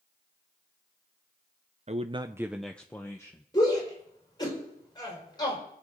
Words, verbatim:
I would not give an explanation.